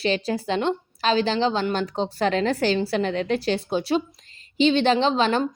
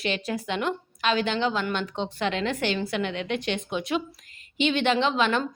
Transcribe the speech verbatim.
Share చేస్తాను. ఆ విధంగా వన్ మంత్కి ఒకసారైనా సేవింగ్స్ అనేది అయితే చేసుకోవచ్చు. ఈ విధంగా మనం